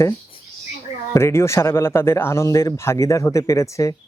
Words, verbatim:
Radio সারাবেলা তাদের আনন্দের ভাগিদার হতে পেরেছে।